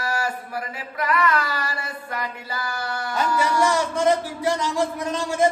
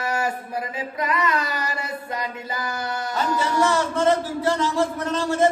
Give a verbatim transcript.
स्मरणे प्राण सांडिला. आणि त्यांना स्मरण तुमच्या नामस्मरणामध्ये